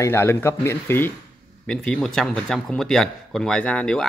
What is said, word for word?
Đây là nâng cấp miễn phí, miễn phí một trăm phần trăm không mất tiền. Còn ngoài ra nếu